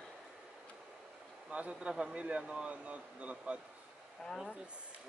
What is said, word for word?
Más otra familia, no, no de los patios. Ah.